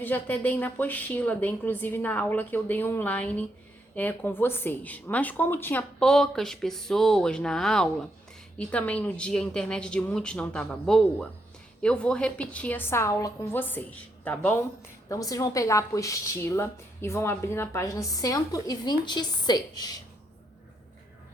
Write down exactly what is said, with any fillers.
já até dei na apostila, dei inclusive na aula que eu dei online é, com vocês. Mas como tinha poucas pessoas na aula e também no dia a internet de muitos não estava boa, eu vou repetir essa aula com vocês, tá bom? Então vocês vão pegar a apostila e vão abrir na página cento e vinte e seis.